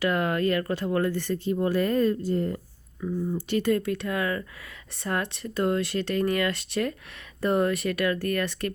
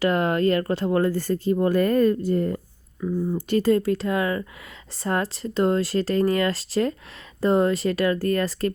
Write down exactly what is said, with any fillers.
একটা ইয়ার কথা বলে দিছে, কি বলে যে চিতই পিঠার সাজ, তো সেটাই নিয়ে আসছে। তো সেটা দিয়ে আজকে